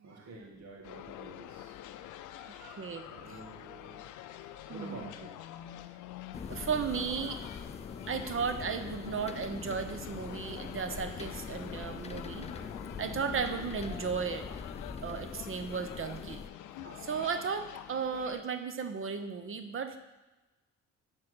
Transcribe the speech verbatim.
Okay, enjoy the process. Okay. What about you? For me, I thought I would not enjoy this movie, the Sarkis and uh, movie. I thought I wouldn't enjoy it. Uh, its name was Donkey. So I thought uh, it might be some boring movie, but